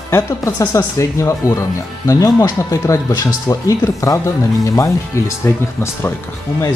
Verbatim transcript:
Это процессор среднего уровня. На нем можно поиграть в большинство игр, правда на минимальных или средних настройках. У